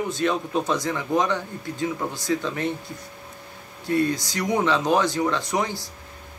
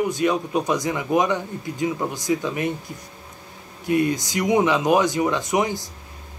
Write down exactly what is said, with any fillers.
E é o que eu estou fazendo agora e pedindo para você também que, que se una a nós em orações,